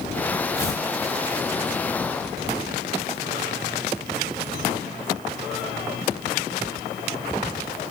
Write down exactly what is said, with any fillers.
(no speech)